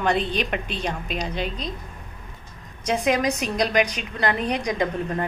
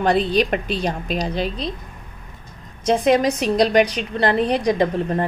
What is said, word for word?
हमारी ये पट्टी यहाँ पे आ जाएगी। जैसे हमें सिंगल बेडशीट बनानी है या डबल बनानी